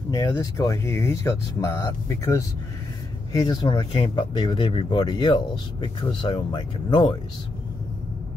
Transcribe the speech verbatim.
Now this guy here, he's got smart because he doesn't want to camp up there with everybody else because they all make a noise.